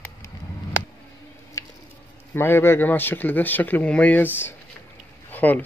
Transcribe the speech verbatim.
معايا بقى يا جماعة الشكل ده، الشكل مميز خالص.